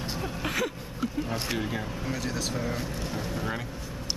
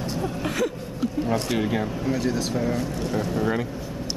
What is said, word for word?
I'll see it again. I'm gonna do this photo. Okay, ready?